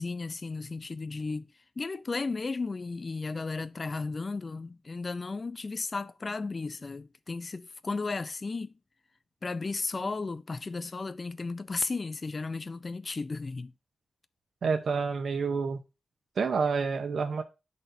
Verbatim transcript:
assim, no sentido de gameplay mesmo e, e a galera tryhardando, eu ainda não tive saco pra abrir, sabe? Que tem que ser, quando é assim, pra abrir solo, partida solo, eu tenho que ter muita paciência. Geralmente eu não tenho tido. É, tá meio. Sei lá, é, as armas.